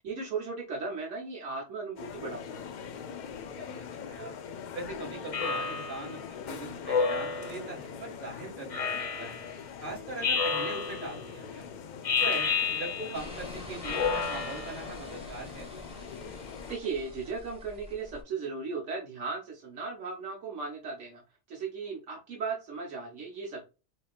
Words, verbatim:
ये जो छोटे-छोटे कदम है ना, ये आत्म अनुभूति बढ़ाते हैं। वैसे कभी-कभी ना इंसान संतुलित प्रयास तो लेता है पर जाहिर करना नहीं लगता है, खासकर अगर पहले उसे टाल दिया गया हो। तो ऐसी झिझक को कम करने के लिए क्या माहौल बनाना मददगार है? देखिए, झिझक कम करने के लिए सबसे ज़रूरी होता है ध्यान से सुनना और भावनाओं को मान्यता देना। जैसे कि आपकी बात समझ आ रही है, ये सब।